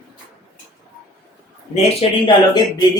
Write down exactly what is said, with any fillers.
next heading डालोगे breathing